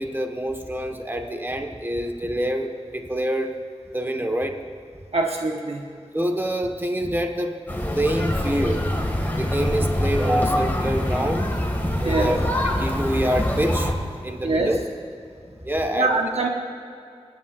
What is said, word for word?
with the most runs at the end is declared declared the winner, right? So the thing is that the playing field, the game is played on a circular ground with a fifty-two yard pitch in the middle. Yeah, at